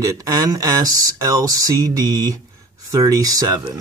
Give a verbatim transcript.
N S L C D thirty-seven.